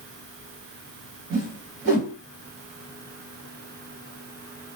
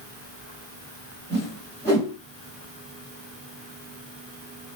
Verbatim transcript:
(no speech)